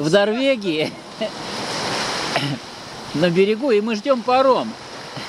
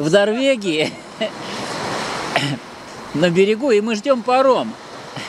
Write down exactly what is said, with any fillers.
В Норвегии на берегу, и мы ждем паром.